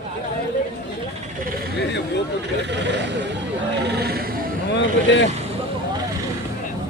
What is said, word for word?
Good day.